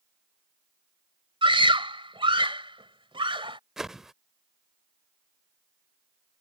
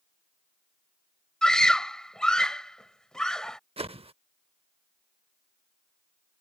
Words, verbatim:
(no speech)